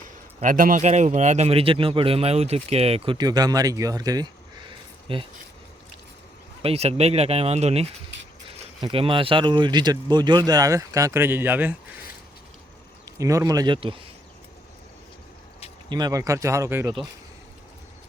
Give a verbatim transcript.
રાધામાં કરાવ્યું પણ રાધામાં રિઝલ્ટ ન પડ્યું. એમાં એવું થયું કે ખૂટીઓ ઘા મારી ગયો હરકેવી એ પૈસા બગડ્યા, કાંઈ વાંધો નહીં. કે એમાં સારું રિઝલ્ટ બહુ જોરદાર આવે, કાંકરેજ જ આવે. એ નોર્મલ જ હતું, એમાં પણ ખર્ચો સારો કર્યો હતો.